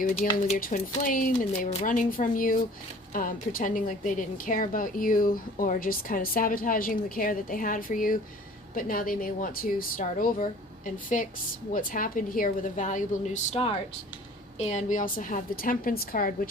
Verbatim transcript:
You were dealing with your twin flame and they were running from you, um, pretending like they didn't care about you, or just kind of sabotaging the care that they had for you. But now they may want to start over and fix what's happened here with a valuable new start. And we also have the Temperance card, which